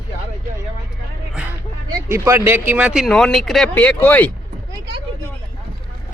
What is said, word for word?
ઈ પણ ડેકી માંથી નો નીકળે પેક હોય